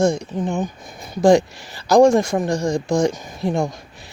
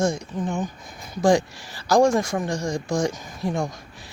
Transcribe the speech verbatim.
hood, you know, but I wasn't from the hood, but, you know,